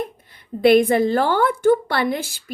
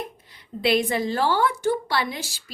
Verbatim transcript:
There is a law to punish people.